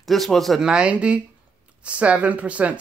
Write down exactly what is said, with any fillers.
This was a ninety-seven percent